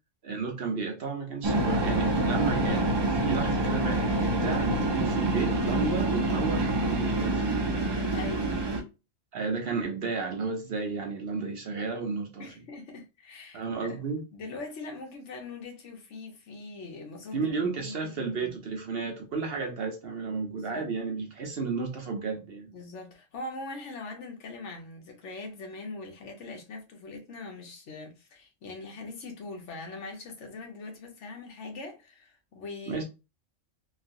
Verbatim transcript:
النور كان بيقطع، ما كانش يعني لما جه في لحظة كده بعد بتاع في البيت نور وتنور أيوة ده كان إبداع، اللي هو إزاي يعني اللمبة دي شغالة والنور طافي. فاهم قصدي؟ دلوقتي لا، ممكن فعلا نقول يطفي، وفي في في مصادر مليون كشاف في البيت وتليفونات وكل حاجة أنت عايز تعملها موجودة عادي، يعني مش بتحس إن النور طفى بجد يعني. بالظبط. هو عموما احنا لو قعدنا نتكلم عن ذكريات زمان والحاجات اللي عشناها في طفولتنا، مش يعني حديث يطول، فانا معلش استأذنك دلوقتي بس هعمل حاجة و ماشي.